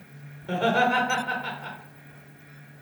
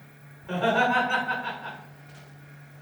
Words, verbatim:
(no speech)